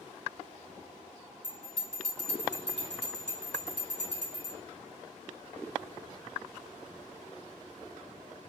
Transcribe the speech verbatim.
(no speech)